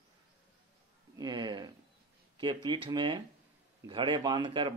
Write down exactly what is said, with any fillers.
के पीठ में घड़े बांधकर